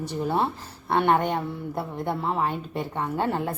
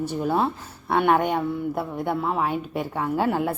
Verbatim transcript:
செஞ்சுக்கலாம் நிறையா வித விதமாக வாங்கிட்டு போயிருக்காங்க. நல்லா